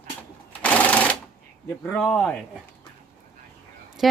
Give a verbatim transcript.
เรียบร้อย